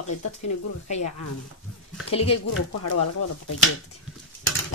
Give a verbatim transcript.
dadkina guriga ka yaacaan kaligay guriga ku hadho waa laga wada baqay geedka